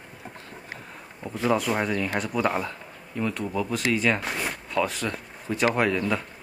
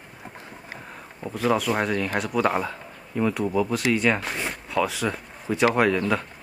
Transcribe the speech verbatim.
我不知道输还是赢，还是不打了，因为赌博不是一件好事，会教坏人的。